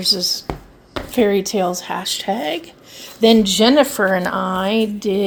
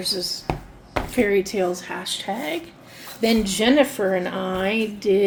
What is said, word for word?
There's this fairy tales hashtag. Then Jennifer and I did